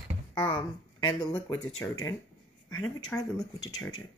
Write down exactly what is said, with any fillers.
Um, and the liquid detergent. I never tried the liquid detergent.